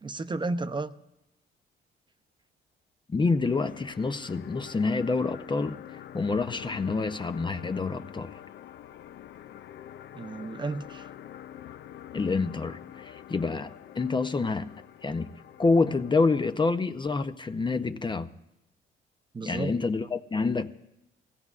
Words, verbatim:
السيتي والانتر اه. مين دلوقتي في نص نص نهائي دوري ابطال ومرشح ان هو يصعد نهائي دوري ابطال؟ الانتر. الانتر. يبقى انت اصلا ه- يعني قوة الدوري الايطالي ظهرت في النادي بتاعه. يعني بالظبط. انت دلوقتي عندك